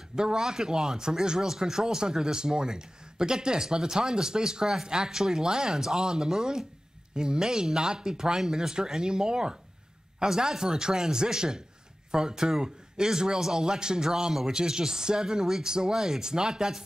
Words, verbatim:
The rocket launch from Israel's control center this morning. But get this, by the time the spacecraft actually lands on the moon, he may not be prime minister anymore. How's that for a transition for, to Israel's election drama, which is just seven weeks away? It's not that